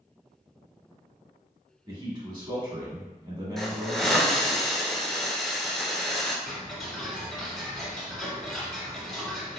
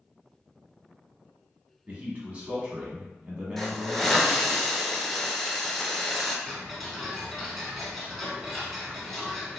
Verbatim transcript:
The heat was sweltering, and the man groaned.